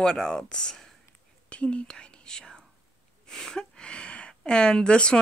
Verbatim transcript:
What else? Teeny tiny shell. And this one